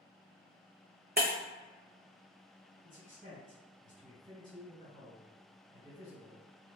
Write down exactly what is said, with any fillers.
Its extent is to infinity in the whole and divisible